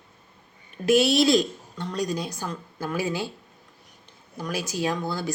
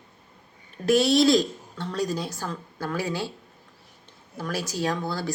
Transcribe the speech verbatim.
daily നമ്മളിതിനെ some നമ്മളിതിനെ നമ്മൾ ചെയ്യാൻ പോകുന്ന